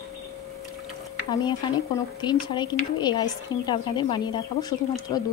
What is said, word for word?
আমি এখানে কোনো ক্রিম ছাড়াই কিন্তু এই আইসক্রিমটা আপনাদের বানিয়ে দেখাবো, শুধুমাত্র দুধ